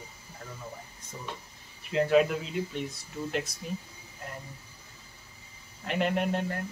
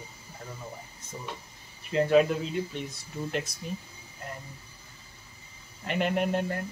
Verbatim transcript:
I don't know why. So if you enjoyed the video, please do text me and and and and and, and